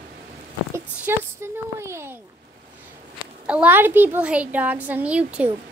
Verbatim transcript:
It's just annoying. A lot of people hate dogs on YouTube.